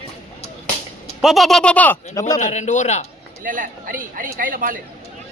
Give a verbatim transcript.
பா பா பா பா ரெண்டு ஓவரா ரெண்டு ஓவரா இல்ல இல்ல ஹரி ஹரி கையில பால்